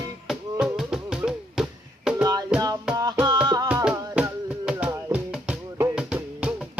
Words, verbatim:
লাইলা মাহার আল্লাহ করবে